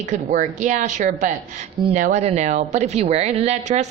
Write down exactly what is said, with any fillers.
could work, yeah, sure, but no, I don't know. But if you're wearing that dress,